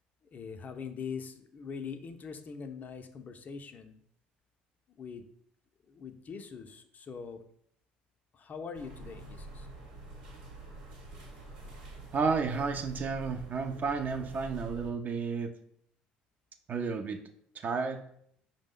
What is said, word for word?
uh, having this really interesting and nice conversation with with Jesus. So, how are you today, Jesus? Hi, hi Santiago. I'm fine. I'm fine. A little bit, a little bit tired.